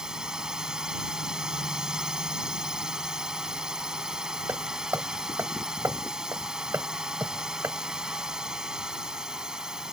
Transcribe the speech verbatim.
(no speech)